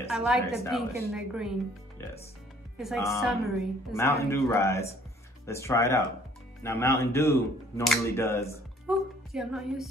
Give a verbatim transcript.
I like the stylish. Pink and the green. Yes. It's like um, summery. It's Mountain Dew Rise. Let's try it out. Now Mountain Dew normally does. Oh, yeah, I'm not used to